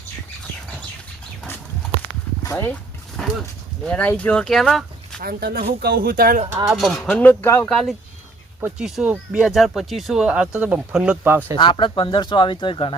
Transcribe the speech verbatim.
ભાઈ લેરાઈ જો કેનો આન તને હું કહું હું તાર આ બમ્ફરનો જ ગાવ કાલી પચીસો બે હજાર પચીસો આવતો તો બમ્ફરનો જ ભાવ છે આપણે પંદરસો આવી તોય ઘણા